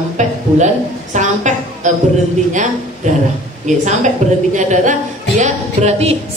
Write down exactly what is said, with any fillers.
sampai bulan sampai uh, berhentinya darah. Ya, sampai berhentinya darah dia berarti